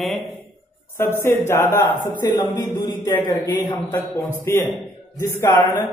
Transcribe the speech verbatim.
सबसे ज्यादा सबसे लंबी दूरी तय करके हम तक पहुंचती है, जिस कारण